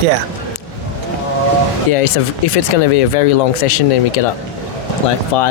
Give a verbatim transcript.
Yeah. Yeah, it's a, if it's going to be a very long session, then we get up like five